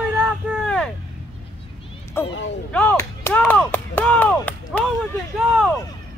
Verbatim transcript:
After it! Oh. Go! Go! Go! Roll with it! Go!